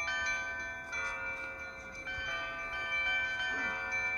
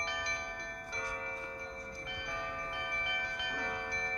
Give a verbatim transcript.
(no speech)